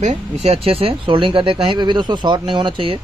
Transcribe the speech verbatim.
पे इसे अच्छे से सोल्डरिंग कर दे। कहीं पे भी दोस्तों शॉर्ट नहीं होना चाहिए।